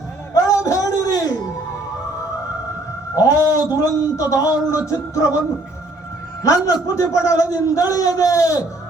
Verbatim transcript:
ಎಳಬೇಡಿರಿ. ಆ ದುರಂತ ದಾರುಣ ಚಿತ್ರವನ್ನು ನನ್ನ ಸ್ಮೃತಿ ಪಟಲದಿಂದಳೆಯದೆ